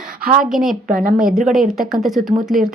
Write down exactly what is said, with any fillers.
ಹಾಗೆಯೇ ನಮ್ಮ ಎದುರುಗಡೆ ಇರ್ತಕ್ಕಂಥ ಸುತ್ತಮುತ್ತಲು ಇರ್ತಕ್ಕಂಥ